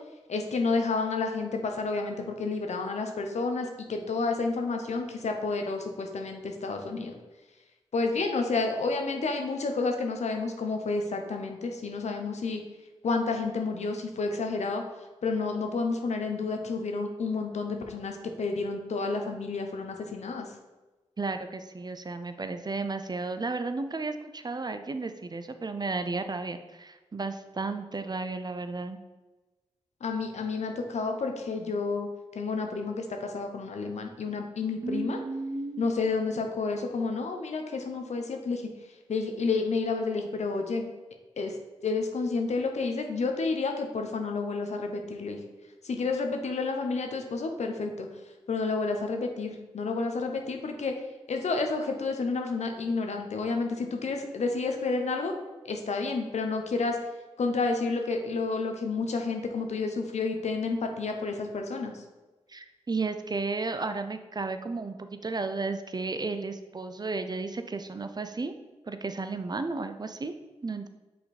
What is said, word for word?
es que no dejaban a la gente pasar, obviamente porque liberaban a las personas y que toda esa información que se apoderó supuestamente de Estados Unidos. Pues bien, o sea, obviamente hay muchas cosas que no sabemos cómo fue exactamente, sí, no sabemos si cuánta gente murió, si fue exagerado, pero no, no podemos poner en duda que hubieron un montón de personas que perdieron toda la familia, fueron asesinadas. Claro que sí, o sea, me parece demasiado. La verdad nunca había escuchado a alguien decir eso, pero me daría rabia, bastante rabia, la verdad. A mí, a mí me ha tocado porque yo tengo una prima que está casada con un alemán y, una, y mi prima, no sé de dónde sacó eso, como no, mira que eso no fue cierto. Le dije, le dije, y le, me di la vuelta y le dije, pero oye, es, ¿eres consciente de lo que dices? Yo te diría que porfa no lo vuelvas a repetir, le dije. Si quieres repetirlo en la familia de tu esposo, perfecto, pero no lo vuelvas a repetir, no lo vuelvas a repetir porque eso es objeto de ser una persona ignorante. Obviamente, si tú quieres, decides creer en algo, está bien, pero no quieras contradecir lo que, lo, lo que mucha gente, como tú dices, sufrió y ten empatía por esas personas. Y es que ahora me cabe como un poquito la duda, es que el esposo de ella dice que eso no fue así, porque es alemán o algo así. No